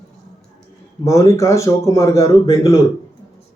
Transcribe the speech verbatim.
మౌనిక శివకుమార్ గారు, బెంగళూరు.